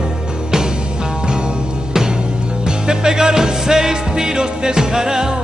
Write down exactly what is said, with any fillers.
Te pegaron seis tiros descarados